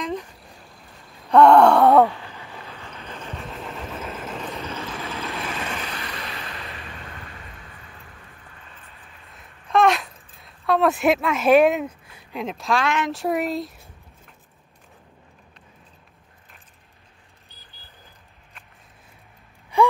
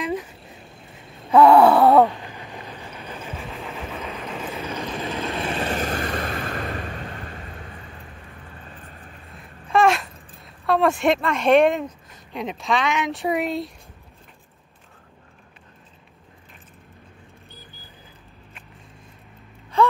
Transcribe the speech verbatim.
Oh. Ah, almost hit my head in, in a pine tree.